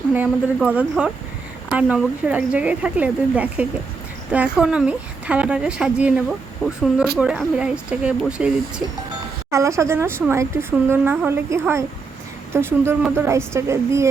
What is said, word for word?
মানে আমাদের গদাধর আর নবকিশোর এক জায়গায় থাকলে এদের দেখে কে। তো এখন আমি থালাটাকে সাজিয়ে নেব খুব সুন্দর করে। আমি রাইসটাকে বসিয়ে দিচ্ছি। থালা সাজানোর সময় একটু সুন্দর না হলে কি হয়, তো সুন্দর মতো রাইসটাকে দিয়ে